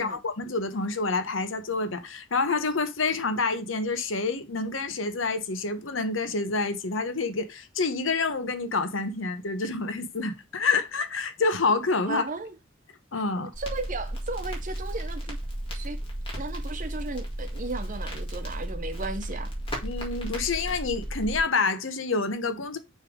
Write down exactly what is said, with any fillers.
然后我们组的同事我来排一下座位表，然后他就会非常大意见，就是谁能跟谁坐在一起，谁不能跟谁坐在一起，他就可以跟这一个任务跟你搞三天，就是这种类似的，就好可怕。嗯，座位表座位这东西那不所以难道不是就是你想坐哪就坐哪就没关系啊？嗯，不是，因为你肯定要把就是有那个工作